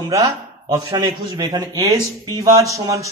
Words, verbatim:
তোমরা অপশনে খুঁজবে এখানে এস পি বার সমান